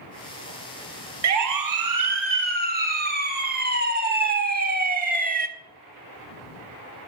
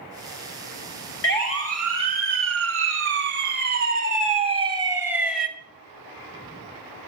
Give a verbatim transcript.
(no speech)